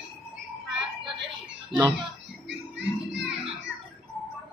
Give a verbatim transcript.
No.